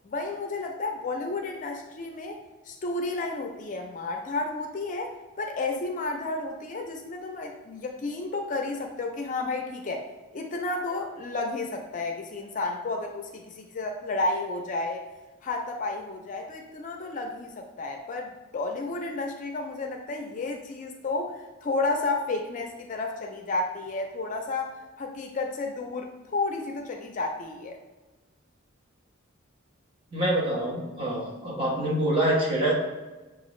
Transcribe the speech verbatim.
वही मुझे लगता है बॉलीवुड इंडस्ट्री में स्टोरी लाइन होती है, मारधाड़ होती है, पर ऐसी मारधाड़ होती है जिसमें तुम यकीन तो कर ही सकते हो कि हाँ भाई ठीक है, इतना तो लग ही सकता है किसी इंसान को, अगर उसकी किसी के साथ लड़ाई हो जाए, हाथापाई हो जाए तो इतना तो लग ही सकता है। पर टॉलीवुड इंडस्ट्री का मुझे लगता है ये चीज़ तो थोड़ा सा फेकनेस की तरफ चली जाती है, थोड़ा सा हकीकत से दूर थोड़ी सी तो चली जाती ही है। मैं बता रहा हूँ, अ, अब आपने बोला है छेड़ा,